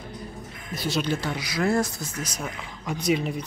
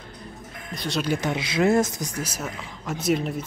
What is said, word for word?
Здесь уже для торжеств, здесь отдельно ведь